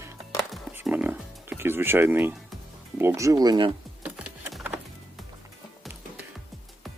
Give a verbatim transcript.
Ось у мене такий звичайний блок живлення.